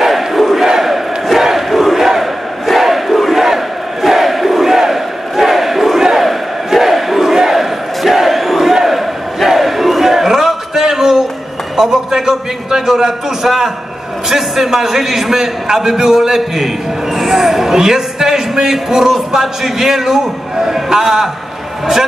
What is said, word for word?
Rok temu obok tego pięknego ratusza wszyscy marzyliśmy, aby było lepiej. Jesteśmy ku rozpaczy wielu, a